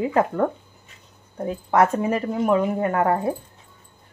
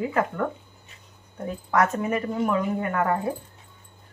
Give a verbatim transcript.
हे टाकलं तर एक पाच मिनिट मी मळून घेणार आहे.